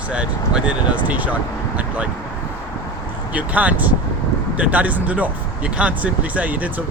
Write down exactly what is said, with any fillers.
said I did it as Taoiseach, and like you can't that, that isn't enough. You can't simply say you did something